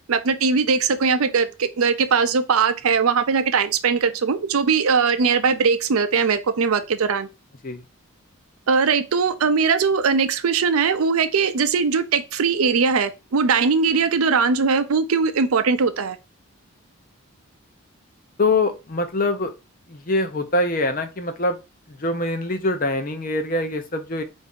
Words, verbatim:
मैं अपना टीवी देख सकूँ या फिर घर के घर के पास जो पार्क है, वहाँ पे जाके टाइम स्पेंड कर सकूँ, जो भी अ, नियर बाय ब्रेक्स मिलते हैं मेरे को अपने वर्क के दौरान। जी। अ, राइट तो अ, मेरा जो अ, नेक्स्ट क्वेश्चन है वो है कि जैसे जो टेक फ्री एरिया है, वो डाइनिंग एरिया के दौरान जो है वो क्यों इम्पोर्टेंट होता है? तो मतलब ये होता ये है ना कि मतलब जो मेनली जो डाइनिंग एरिया ये सब जो एक